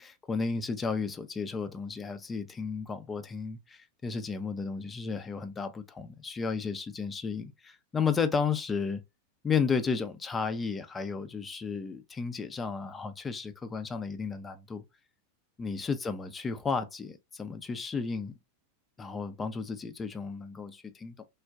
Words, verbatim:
国内应试教育所接受的东西，还有自己听广播、听电视节目的东西，是很有很大不同的，需要一些时间适应。那么在当时面对这种差异，还有就是听解上啊，哈，确实客观上的一定的难度，你是怎么去化解、怎么去适应，然后帮助自己最终能够去听懂？